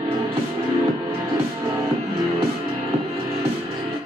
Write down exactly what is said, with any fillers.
(no speech)